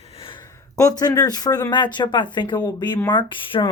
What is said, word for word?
Goaltenders for the matchup, I think it will be Markstrom.